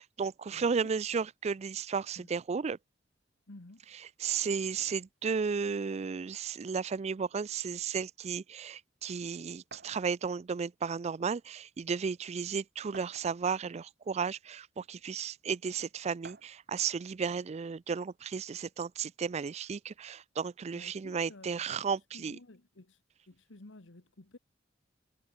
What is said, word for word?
Donc au fur et à mesure que l'histoire se déroule, Mmh mh. c'est c'est deux c la famille Warren, c'est celle qui qui qui travaille dans le domaine paranormal. Ils devaient utiliser tout leur savoir et leur courage pour qu'ils puissent aider cette famille à se libérer de de l'emprise de cette entité maléfique. Donc le Bah, film a écoute, heu, été rempli. excuse-moi ex excuse-moi, je vais te couper.